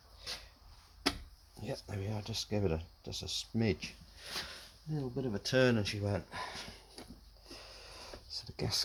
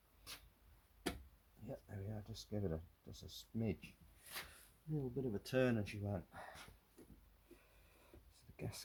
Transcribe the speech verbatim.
Yeah, there we are. Just gave it a just a smidge, a little bit of a turn, and she went. So the gas